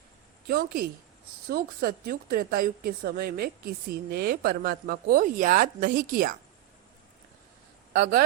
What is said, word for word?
क्योंकि सुख सतयुग त्रेतायुग के समय में किसी ने परमात्मा को याद नहीं किया। अगर